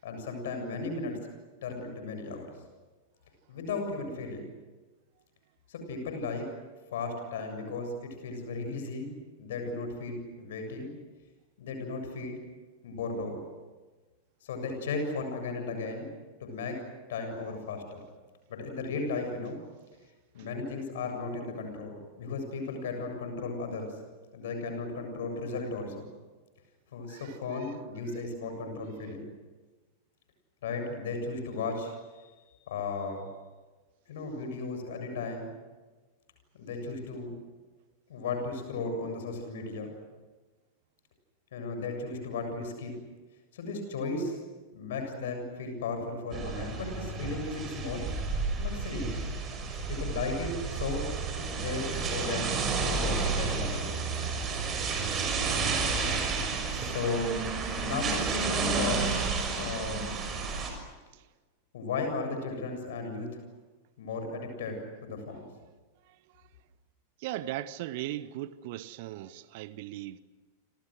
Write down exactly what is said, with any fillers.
and sometimes many minutes turn into many hours without even feeling. So people like fast time because it feels very easy. They do not feel waiting. They do not feel bored out. So they check phone again and again to make time over faster. But in the real life, you know, many things are not in the control because people cannot control others. They cannot control result also. So so phone gives a small control feeling, right? They choose to watch, uh, you know, videos anytime. They choose to what to scroll on the social media. You know, they choose to what to skip. So this choice makes them feel powerful for a moment, but it's really small, not serious. People like it, so they will so now, uh, why are the children and youth more addicted to the phones? Yeah, that's a really good questions, I believe.